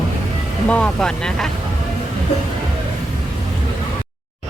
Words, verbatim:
หม้อก่อนนะคะ